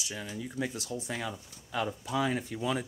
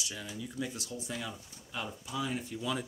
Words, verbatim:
And you can make this whole thing out of out of pine if you wanted